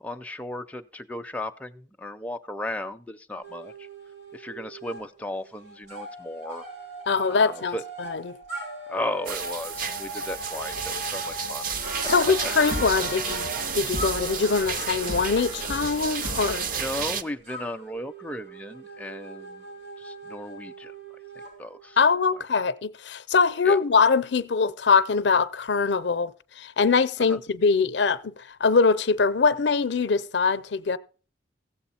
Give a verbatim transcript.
on the shore to, to go shopping or walk around, but it's not much. If you're gonna swim with dolphins, you know, it's more. Oh, that uh, sounds but, fun. Oh, it was. We did that twice. That was so much fun. So which cruise line did you, did you go on? Did you go on the same one each time? Or? No, we've been on Royal Caribbean and Norwegian, I think both. Oh, okay. So I hear yeah. a lot of people talking about Carnival, and they seem uh-huh. to be uh, a little cheaper. What made you decide to go